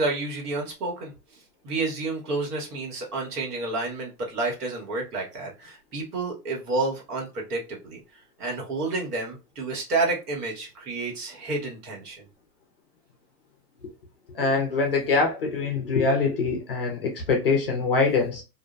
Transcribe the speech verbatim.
are usually unspoken. We assume closeness means unchanging alignment, but life doesn't work like that. People evolve unpredictably, and holding them to a static image creates hidden tension. And when the gap between reality and expectation widens,